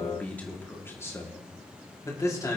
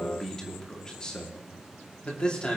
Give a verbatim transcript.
be to approach the soul. But this time